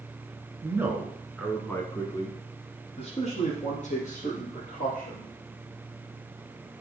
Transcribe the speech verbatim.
No, I replied quickly, especially if one takes certain precautions.